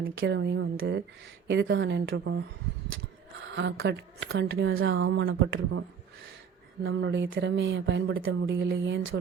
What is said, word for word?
நிற்கிறவனையும் வந்து எதுக்காக நின்றுருக்கோம், கட் கண்டினியூஸாக அவமானப்பட்டிருக்கோம், நம்மளுடைய திறமையை பயன்படுத்த முடியலையேன்னு சொல்லி